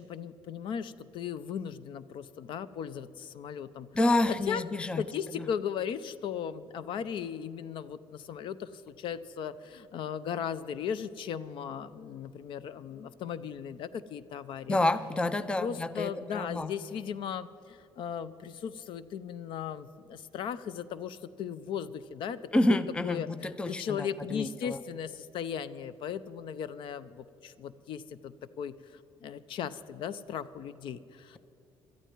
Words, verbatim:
понимаешь, что ты вынуждена просто, да, пользоваться самолетом. Да, не Хотя избежать статистика этого. говорит, что аварии именно вот на самолетах случаются э, гораздо реже, чем, а, например, м, автомобильные, да, какие-то аварии. Да, да-да-да, да, ты это Просто, да, права. здесь, видимо, э, присутствует именно страх из-за того, что ты в воздухе, да, это Мгм, какое-то мгм. такое Вот ты для точно, да, человека подметила. неестественное состояние, поэтому, наверное, вот, ч- вот есть этот такой э, частый, да, страх у людей.